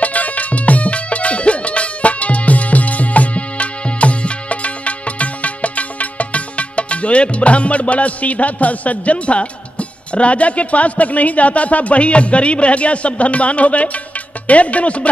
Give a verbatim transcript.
जो एक ब्राह्मण बड़ा सीधा था, सज्जन था, राजा के पास तक नहीं जाता था, वही एक गरीब रह गया, सब धनवान हो गए। एक दिन उस